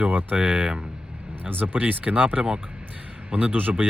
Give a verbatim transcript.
Запорізький напрямок. Вони дуже бояться